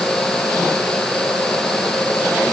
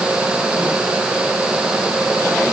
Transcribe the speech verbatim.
(no speech)